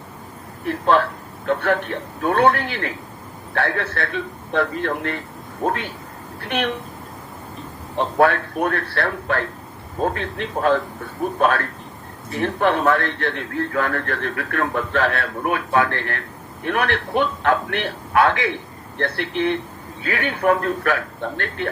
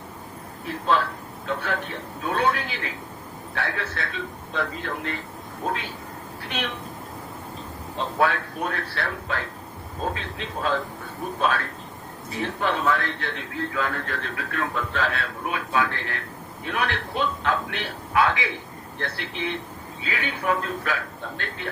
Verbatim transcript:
इन पर कब्जा किया, दोलोडिंग ही नहीं, टाइगर सेटल पर भी हमने वो भी इतनी point four eight seven five वो भी इतनी मजबूत पहाड़ी थी। इन पर हमारे जैसे वीर जवान जैसे विक्रम बत्रा है, मनोज पांडे हैं, इन्होंने खुद अपने आगे जैसे कि लीडिंग फ्रॉम द फ्रंट करने के